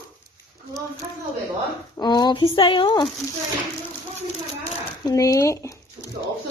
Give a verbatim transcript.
그건 사천오백 원. 어, 비싸요. 비싸요. 컴퓨터가 네. 없어.